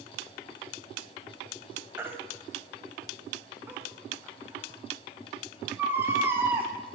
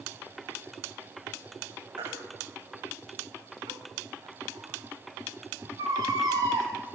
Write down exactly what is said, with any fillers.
(no speech)